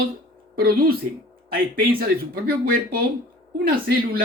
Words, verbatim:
produce a expensas de su propio cuerpo una célula